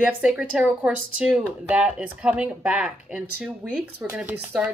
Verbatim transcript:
We have Sacred Tarot Course two that is coming back in two weeks. We're going to be starting